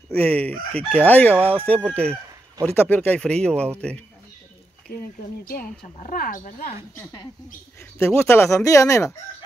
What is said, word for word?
eh, que, que haya, va usted, porque ahorita peor que hay frío, va usted. Tienen que venir bien chamarradas, ¿verdad? ¿Te gusta la sandía, nena?